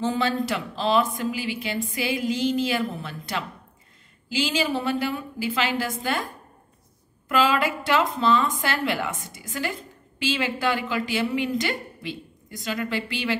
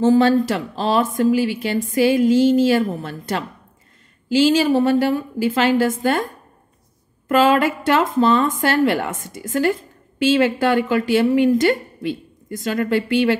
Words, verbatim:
momentum, or simply we can say linear momentum. Linear momentum defined as the product of mass and velocity, isn't it? P vector equal to m into v. It's denoted by P vector